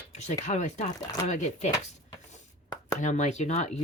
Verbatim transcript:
She's like, how do I stop it? How do I get it fixed? And I'm like, you're not...